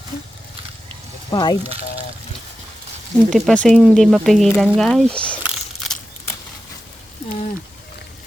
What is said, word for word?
Five. Hindi pa siya hindi mapigilan guys. Mm.